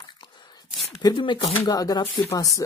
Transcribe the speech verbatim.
फिर भी मैं कहूँगा, अगर आपके पास